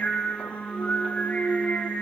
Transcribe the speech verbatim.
(no speech)